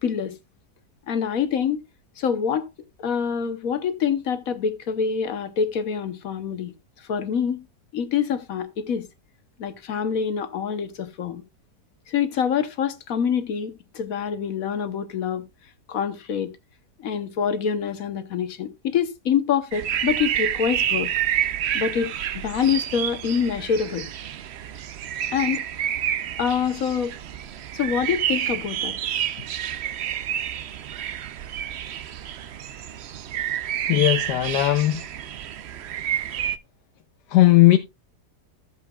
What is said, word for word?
pillars. And I think so. What uh, what do you think that a big away uh, takeaway on family? For me, it is a fa- it is like family in all its a form. So it's our first community. It's where we learn about love, conflict, and forgiveness and the connection. It is imperfect, but it requires work. But it values the immeasurable. And uh, so, so what do you think about that? Yes, and um, um,